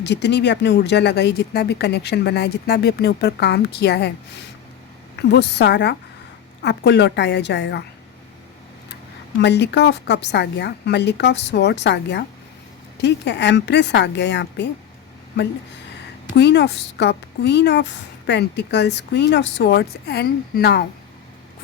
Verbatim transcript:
जितनी भी आपने ऊर्जा लगाई, जितना भी कनेक्शन बनाया, जितना भी अपने ऊपर काम किया है, वो सारा आपको लौटाया जाएगा। मल्लिका ऑफ कप्स आ गया, मल्लिका ऑफ स्वॉर्ड्स आ गया, ठीक है, एम्प्रेस आ गया यहाँ पे, queen of cup, queen of pentacles, queen of swords and now